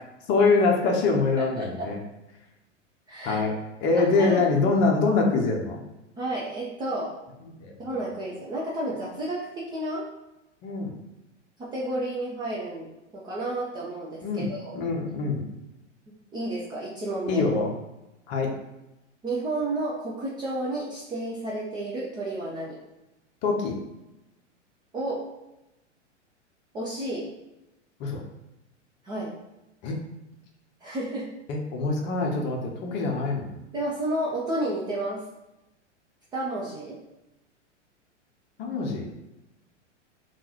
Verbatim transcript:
そういう懐かしい思い出なんだよね。はい。えーで、あ、ただ、何どんな、どんなクイズやるの？はい、えっと、どんなクイズなんか多分雑学的なうん。カテゴリーに入るのかなって思うんですうん。けど、うん。うん。いいですか？ いち 問目。いいよ。はい。日本の国鳥に指定されている鳥は何？トキ。お、惜しい。嘘。はい。え、え、思いつかない。ちょっと待って。トキじゃないの？でもその音に似てます。に文字。しち文字。